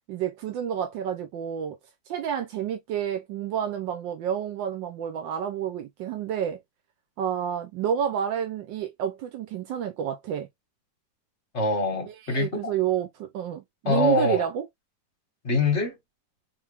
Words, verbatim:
이제 굳은 것 같아 가지고 최대한 재밌게 공부하는 방법, 영어 공부하는 방법을 막 알아보고 있긴 한데 아 너가 말한 이 어플 좀 괜찮을 것 같아. 어, 이게 그리고, 그래서 요 어플 어 어, 어, 링글이라고? 링글?